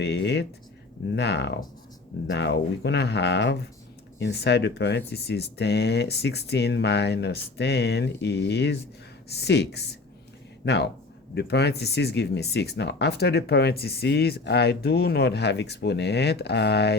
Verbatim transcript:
it. Now, now we're gonna have inside the parentheses ten, sixteen minus ten is six. Now, the parentheses give me six. Now, after the parentheses, I do not have exponent. I